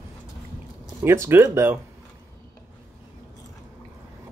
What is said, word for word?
It's good though.